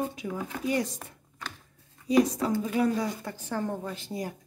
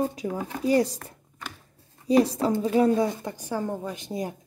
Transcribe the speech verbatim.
Uczyłam. Jest. Jest. On wygląda tak samo właśnie jak